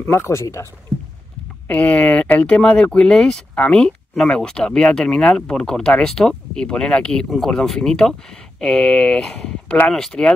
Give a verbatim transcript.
Más cositas. Eh, el tema del quick lace a mí no me gusta. Voy a terminar por cortar esto y poner aquí un cordón finito, eh, plano estriado.